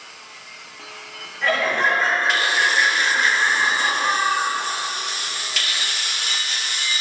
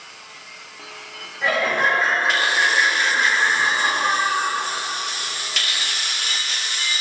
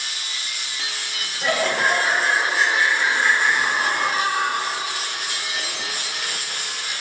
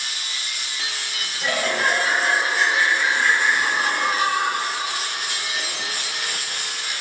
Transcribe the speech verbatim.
(no speech)